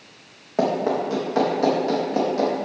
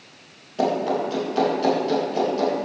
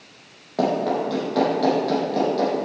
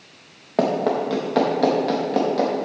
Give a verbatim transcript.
(no speech)